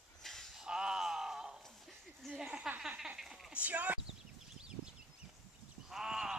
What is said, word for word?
好。